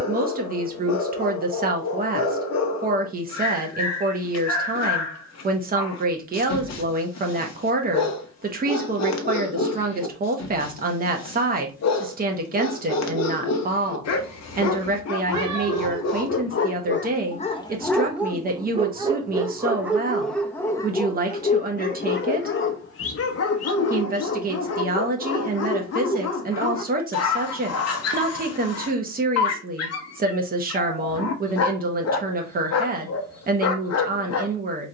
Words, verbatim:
most of these routes toward the southwest, for he said in forty years' time, when some great gale is blowing from that quarter, the trees will require the strongest holdfast on that side to stand against it and not fall. And directly I had made your acquaintance the other day, it struck me that you would suit me so well. Would you like to undertake it? He investigates theology and metaphysics and all sorts of subjects. Not take them too seriously, said Missus Charmon with an indolent turn of her head, and they moved on inward.